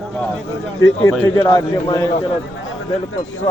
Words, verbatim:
ਤੇ ਇੱਥੇ ਜਿਹੜਾ ਕਿ ਮੈਂ ਬਿਲਕੁਲ